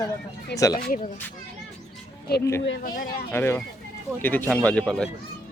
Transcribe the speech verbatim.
चला. अरे वा, किती छान भाजीपाला आहे.